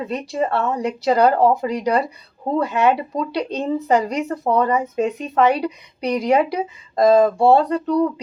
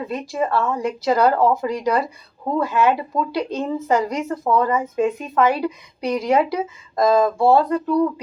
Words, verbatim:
which a lecturer of reader who had put in service for a specified period uh, was to